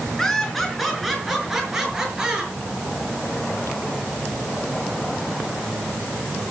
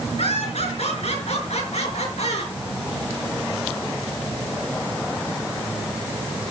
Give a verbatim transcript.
(no speech)